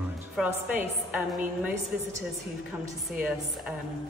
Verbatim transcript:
Right. For our space, I mean, most visitors who've come to see us um,